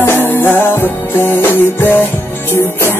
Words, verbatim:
I love it, baby. You got